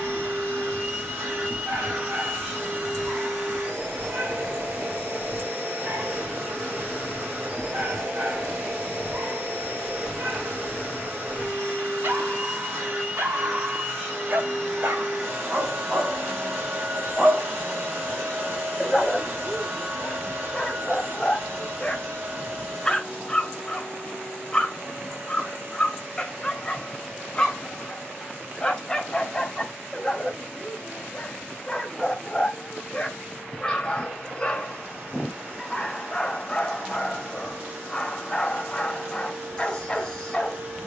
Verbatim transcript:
(no speech)